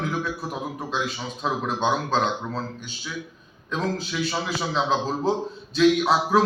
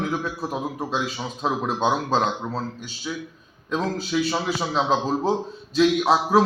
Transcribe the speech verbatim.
নিরপেক্ষ তদন্তকারী সংস্থার উপরে বারংবার আক্রমণ এসছে এবং সেই সঙ্গে সঙ্গে আমরা বলবো যে এই আক্রমণ